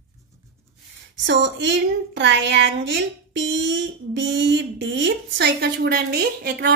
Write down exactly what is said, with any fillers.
so in triangle పీబీడి, so ఇక్కడ చూడండి ఎక్కడ